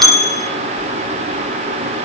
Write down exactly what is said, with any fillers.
(no speech)